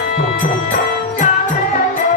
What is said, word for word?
(no speech)